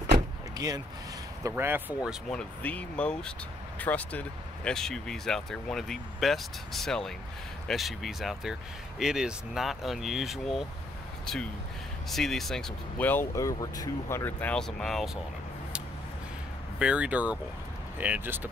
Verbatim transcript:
Again, the RAV four is one of the most trusted S U Vs out there, one of the best selling S U Vs out there. It is not unusual to see these things with well over two hundred thousand miles on them. Very durable, and just